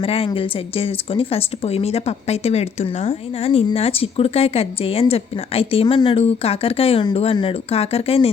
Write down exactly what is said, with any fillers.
Camera angle set చేసేసుకొని first పొయ్యి మీద పప్పు అయితే పెడుతున్నా. ఆయన నిన్న చిక్కుడుకాయ కట్ చేయి అని చెప్పిన, అయితే ఏమన్నాడు కాకరకాయ వండు అన్నాడు. కాకరకాయ